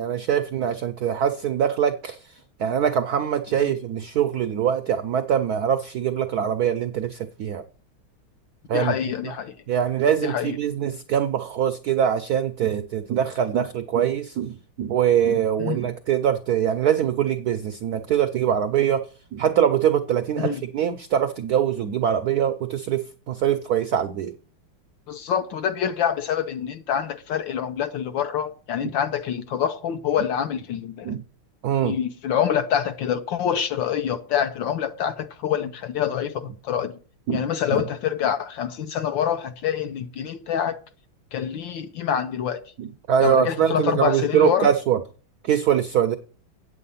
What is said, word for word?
انا شايف ان عشان تحسن دخلك، يعني انا كمحمد شايف ان الشغل دلوقتي عامه ما يعرفش يجيب لك العربيه اللي انت نفسك فيها. دي فاهم؟ حقيقة دي حقيقة يعني دي لازم في حقيقة. بيزنس جنبك خاص كده عشان ت- ت- تدخل دخل كويس و... مم. وانك تقدر ت... يعني لازم يكون ليك بيزنس انك تقدر تجيب عربيه. حتى لو بتقبض تلاتين الف مم. جنيه مش هتعرف تتجوز وتجيب عربيه وتصرف مصاريف كويسه على البيت. بالظبط، وده بيرجع بسبب ان انت عندك فرق العملات اللي بره، يعني انت عندك التضخم هو اللي عامل في ال- امم. في العمله بتاعتك كده، القوه الشرائيه بتاعت العمله بتاعتك هو اللي مخليها ضعيفه بالطريقه دي. يعني مثلا لو انت هترجع خمسين سنه لورا هتلاقي ان الجنيه بتاعك كان ليه قيمه عن دلوقتي. لو ايوه رجعت سمعت ثلاث ان كانوا اربع سنين بيشتروا لورا، الكسوه كسوه للسعوديه.